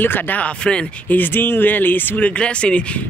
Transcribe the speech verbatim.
Look at that, our friend. He's doing well. He's progressing.